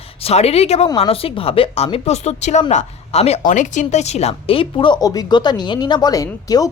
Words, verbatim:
শারীরিক এবং মানসিকভাবে আমি প্রস্তুত ছিলাম না, আমি অনেক চিন্তায় ছিলাম। এই পুরো অভিজ্ঞতা নিয়ে নীনা বলেন, কেউ